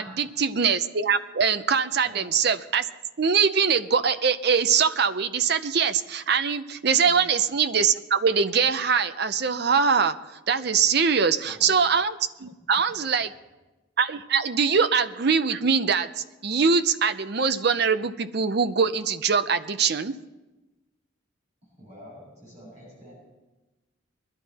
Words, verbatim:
addictiveness they have encountered themselves as sniffing a, go- a, a, a sock away. They said yes. And if- they say when they sniff the sock away, they get high. I said, ah, that is serious. So I want to, I want to like, I, I, do you agree with me that youths are the most vulnerable people who go into drug addiction? Well, to some extent,